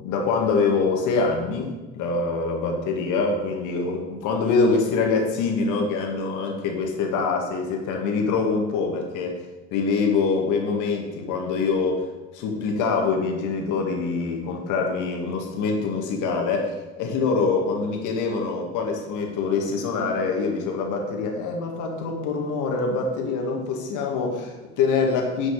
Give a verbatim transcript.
da quando avevo sei anni la, la batteria, quindi quando vedo questi ragazzini, no, che hanno anche questa età, sei sette anni, mi ritrovo un po' perché rivevo quei momenti quando io supplicavo i miei genitori di comprarmi uno strumento musicale e loro quando mi chiedevano quale strumento volessi suonare, io dicevo la batteria, eh ma fa troppo rumore la batteria, non possiamo tenerla qui